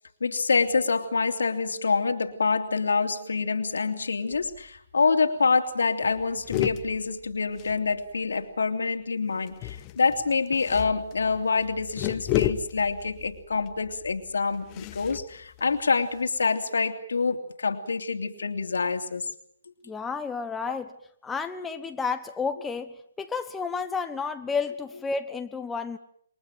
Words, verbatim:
Which senses of myself is stronger, the path that loves freedoms and changes, or the paths that I wants to be a places to be a return that feel a permanently mine? That's maybe um, uh, why the decisions feels like a, a complex exam, because I'm trying to be satisfied two completely different desires. Yeah, you're right. And maybe that's okay because humans are not built to fit into one.